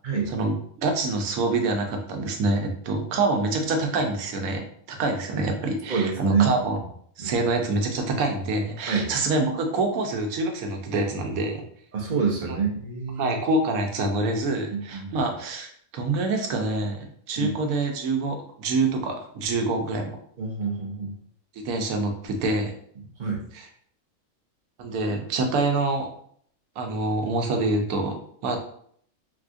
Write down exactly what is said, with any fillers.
はい。その、ガチの装備ではなかったんですね。えっと、カーボンめちゃくちゃ高いんですよね。高いですよね、やっぱり。そうであの、カすね。ーボン製のやつめちゃくちゃ高いんで、はい。さすがに僕が高校生とか中学生乗ってたやつなんで、あ、そうですあの、よね。はい、ええ。高価なやつは乗れず、うんうん。まあ、どんぐらいですかね。中古でじゅうご、じゅうとかじゅうごぐらいのほうほうほうほ自転車乗ってて、う。はい。なんで、車体の、あの、重さで言うと、まあ、